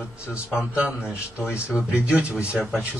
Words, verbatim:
спонтанное, что если вы придете, вы себя почувствуете.